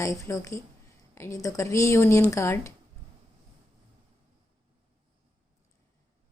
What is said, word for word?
లైఫ్లోకి. అండ్ ఇది ఒక రీయూనియన్ కార్డ్.